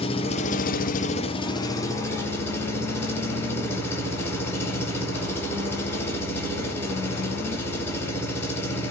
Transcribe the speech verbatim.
(no speech)